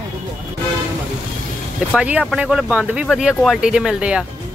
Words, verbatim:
ਤੇ ਭਾਜੀ ਆਪਣੇ ਕੋਲ ਬੰਦ ਵੀ ਵਧੀਆ ਕੁਆਲਿਟੀ ਦੇ ਮਿਲਦੇ ਆ।